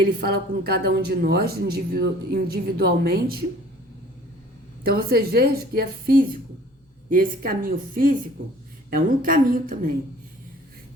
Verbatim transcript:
Ele fala com cada um de nós individualmente. Então vocês vejam que é físico. E esse caminho físico é um caminho também.